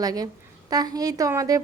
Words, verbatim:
লাগে। তা এই তো আমাদের